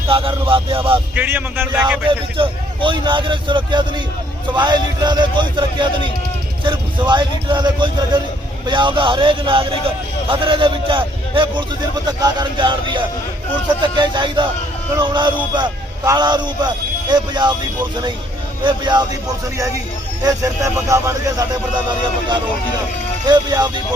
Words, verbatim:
ਕਰਨ ਵਾਸਤੇ ਆ ਬਸ। ਕਿਹੜੀਆਂ ਮੰਗਾਂ ਨੂੰ ਲੈ ਕੇ ਬੈਠੇ ਸੀ? ਕੋਈ ਨਾਗਰਿਕ ਸੁਰੱਖਿਅਤ ਨਹੀਂ, ਸਵਾਏ ਲੀਡਰਾਂ ਦੇ ਕੋਈ ਸੁਰੱਖਿਅਤ ਨਹੀਂ, ਸਿਰਫ ਸਵਾਏ ਲੀਡਰਾਂ ਦੇ ਕੋਈ ਸੁਰੱਖਿਅਤ ਨਹੀਂ। ਪੰਜਾਬ ਦਾ ਹਰੇਕ ਨਾਗਰਿਕ ਖਤਰੇ ਦੇ ਵਿੱਚ ਹੈ। ਇਹ ਪੁਲਿਸ ਸਿਰਫ ਧੱਕਾ ਕਰਨ ਜਾਣਦੀ ਹੈ। ਪੁਲਿਸ ਧੱਕੇ ਚਾਹੀਦਾ ਘਿਨਾਉਣਾ ਰੂਪ ਹੈ, ਕਾਲਾ ਰੂਪ ਹੈ। ਇਹ ਪੰਜਾਬ ਦੀ ਪੁਲਿਸ ਨਹੀਂ, ਇਹ ਪੰਜਾਬ ਦੀ ਪੁਲਿਸ ਨਹੀਂ ਹੈਗੀ। ਇਹ ਸਿਰ ਤੇ ਪੱਗਾਂ ਬੰਨ੍ਹ ਕੇ ਸਾਡੇ ਪ੍ਰਧਾਨਾਂ ਦੀਆਂ ਪੱਗਾਂ ਰੋਕਦੀਆਂ। ਇਹ ਪੰਜਾਬ ਦੀ